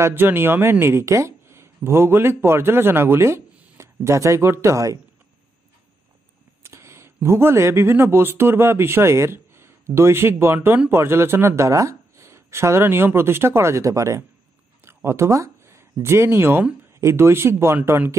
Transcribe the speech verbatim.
রাজ্য নিয়মের নিরিখে ভৌগোলিক পর্যালোচনাগুলি যাচাই করতে হয়। ভূগোলে বিভিন্ন বস্তুর বা বিষয়ের দৈশিক বন্টন পর্যালোচনার দ্বারা সাধারণ নিয়ম প্রতিষ্ঠা করা যেতে পারে, অথবা যে নিয়ম এই দৈশিক বন্টনকে